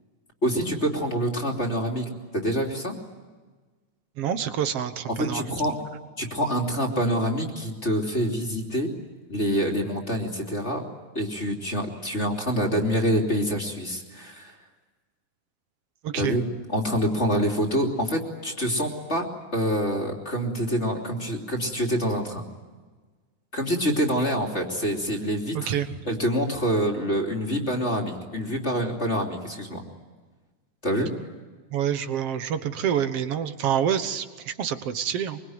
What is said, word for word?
Aussi, tu peux prendre le train panoramique. T'as déjà vu ça? Non, c'est quoi ça, un train En fait, tu panoramique? prends, tu prends un train panoramique qui te fait visiter les, les montagnes, et cetera. Et tu, tu, tu es en train d'a- d'admirer les paysages suisses. T'as OK. vu? En train de prendre les photos. En fait, tu te sens pas euh, comme t'étais dans, comme tu, comme si tu étais dans un train. Comme si tu étais dans l'air, en fait. C'est, c'est les vitres. OK. Elles te montrent euh, le- une vie panoramique. Une vue par- panoramique, excuse-moi. T'as vu? Ouais, je vois je vois à peu près, ouais, mais non, enfin, ouais, c franchement, ça pourrait être stylé, hein.